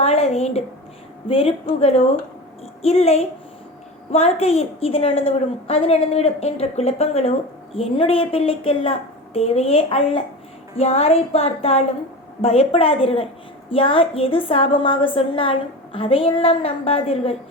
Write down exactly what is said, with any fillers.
வாழ வேண்டும். வெறுப்புகளோ இல்லை வாழ்க்கையில் இது நடந்துவிடும் அது நடந்துவிடும் என்ற குழப்பங்களோ என்னுடைய பிள்ளைக்கெல்லாம் தேவையே அல்ல. யாரை பார்த்தாலும் பயப்படாதீர்கள். யார் எது சாபமாக சொன்னாலும் அதையெல்லாம் நம்பாதீர்கள்.